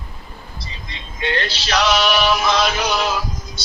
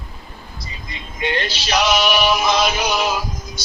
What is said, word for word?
Shyam